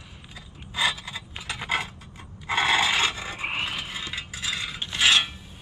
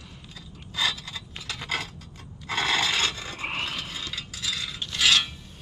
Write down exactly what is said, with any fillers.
(no speech)